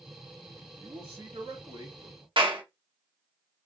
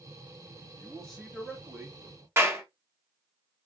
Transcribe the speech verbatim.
You will see directly.